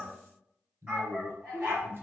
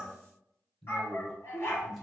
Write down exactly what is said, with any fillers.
No,